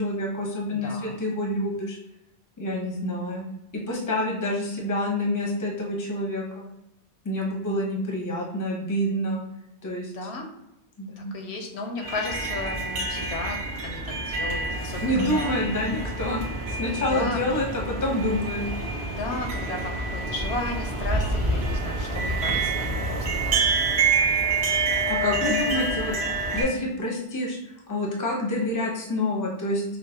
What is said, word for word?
человеку, особенно если Да. ты его любишь. Я не знаю. И поставить даже себя на место этого человека. Мне бы было неприятно, обидно. То есть, Да, да. так и есть. Но мне кажется, не всегда они так делают. Не Особенно, думает, да, никто? Сначала да, делает, а потом думает. да, когда там какое-то желание, страсть или не знаю что, мне кажется, они просто А как вы думаете, вот если простишь, а вот как доверять снова? То есть